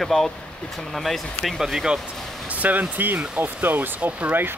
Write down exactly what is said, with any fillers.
about it's an amazing thing, but we got seventeen of those operational